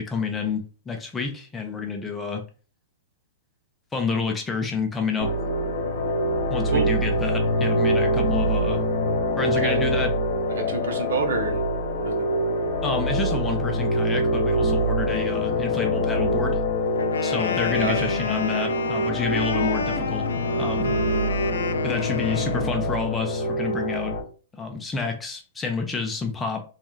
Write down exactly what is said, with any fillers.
coming in next week, and we're going to do a fun little excursion coming up once cool. we do get that. Yeah, I mean, a couple of uh, friends are going to do that. Like a two-person boat, or? Um, it's just a one-person kayak, but we also ordered a uh, inflatable paddleboard, so they're going to be fishing on that, uh, which is going to be a little bit more difficult. Um, but that should be super fun for all of us. We're going to bring out um, snacks, sandwiches, some pop,